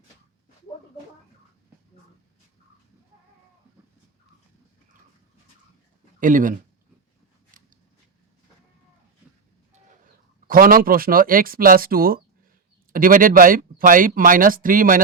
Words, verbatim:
Eleven. খ নং প্রশ্ন, x plus two divided by five minus three minus